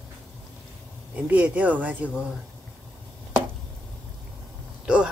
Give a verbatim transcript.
냄비에 데워가지고 또